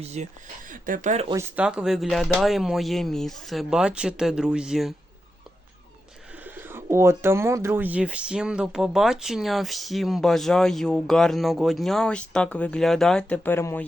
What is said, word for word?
Друзі, тепер ось так виглядає моє місце. Бачите, друзі? О, тому, друзі, всім до побачення, всім бажаю гарного дня. Ось так виглядає тепер моє